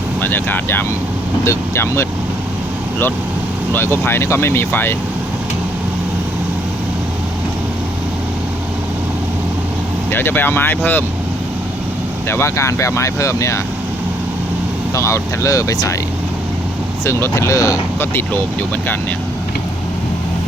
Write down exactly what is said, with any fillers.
บรรยากาศยามดึกยามมืดรถหน่วยกู้ภัยนี่ก็ไม่มีไฟเดี๋ยวจะไปเอาไม้เพิ่มแต่ว่าการไปเอาไม้เพิ่มเนี่ยต้องเอาเทรลเลอร์ไปใส่ซึ่งรถเทรลเลอร์ก็ติดโหลบอยู่เหมือนกันเนี่ย